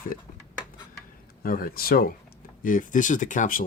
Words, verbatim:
fit. All right, so if this is the capsule